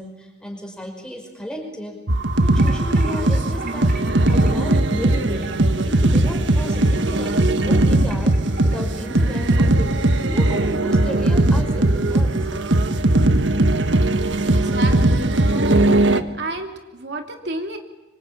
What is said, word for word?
and society is collective. You know, it's just that I love creativity. It's not because it ignores who we are without making them undo, you know, or lose the real us in the process. Exactly. And what the thing